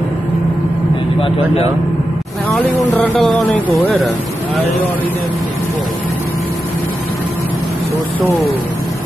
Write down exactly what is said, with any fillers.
Yang paduan ya. Nek oli ku rentel ngene iku ya. Ayo oli susu.